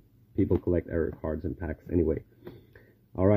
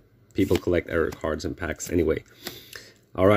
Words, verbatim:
people collect error cards and packs anyway. All right.